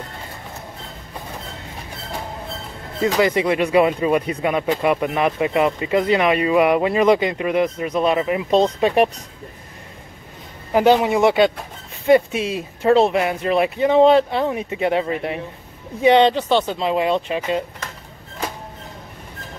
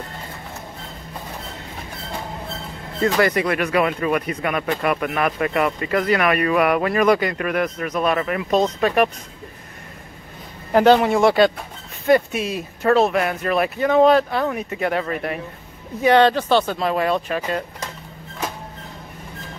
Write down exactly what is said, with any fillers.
He's basically just going through what he's gonna pick up and not pick up, because you know, you uh, when you're looking through this, there's a lot of impulse pickups, and then when you look at fifty turtle vans, you're like, you know what, I don't need to get everything. Yeah, just toss it my way, I'll check it.